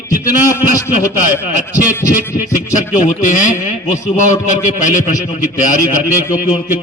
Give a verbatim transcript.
जितना प्रश्न होता है, अच्छे अच्छे शिक्षक जो होते हैं वो सुबह उठ करके पहले प्रश्नों की तैयारी करते हैं, क्योंकि उनके